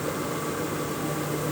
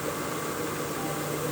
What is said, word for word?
(no speech)